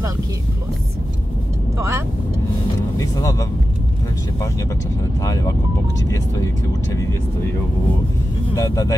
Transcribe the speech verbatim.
velký plus. To je? Mm, nisam znao da previše pažnje obraćaš na detalje, ovako bok će gdje stoji ključevi, gdje stoji ovu, mm-hmm. da, da, da